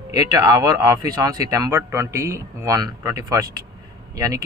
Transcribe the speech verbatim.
eight our office on September twenty one twenty first यानी कि